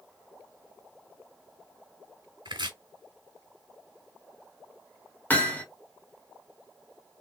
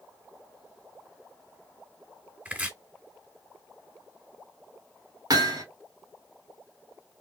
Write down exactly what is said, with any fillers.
(no speech)